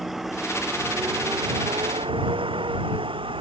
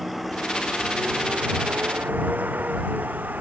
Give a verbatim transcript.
(no speech)